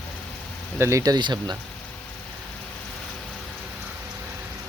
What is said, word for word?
এটা লিটার হিসাব না।